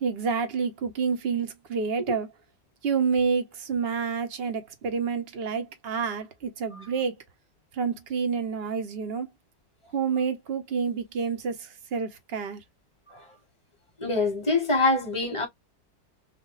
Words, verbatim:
Exactly, cooking feels creative. You mix, match, and experiment like art. It's a break from screen and noise, you know. Homemade cooking becomes a self care. Yes, this has been a